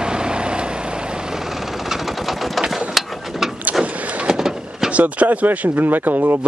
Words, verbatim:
So the transmission's been making a little bit